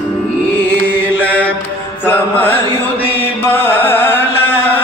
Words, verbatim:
समयुधि